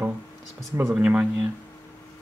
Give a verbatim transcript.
Спасибо за внимание.